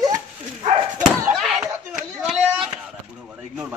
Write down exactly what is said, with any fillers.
ignore